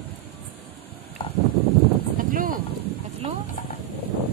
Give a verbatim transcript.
Patlu Patlu